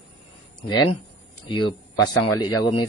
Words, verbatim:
Then you pasang balik jarum ni